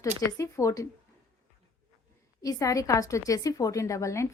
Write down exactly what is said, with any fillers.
వచ్చేసి ఫోర్టీన్ ఈ శారీ కాస్ట్ వచ్చేసి ఫోర్టీన్ డబల్ నైన్